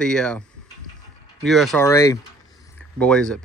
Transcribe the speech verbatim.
the uh, U S R A boys at